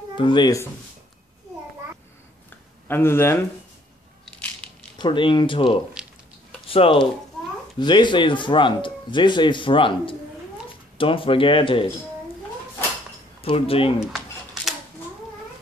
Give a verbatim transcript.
this, and then put into. So this is front. This is front. Don't forget it. Put in.